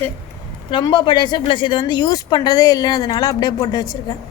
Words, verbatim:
ரொம்ப பழசு ப்ளஸ் இது வந்து யூஸ் பண்ணுறதே இல்லைன்றதுனால அப்படியே போட்டு வச்சுருக்கேன்.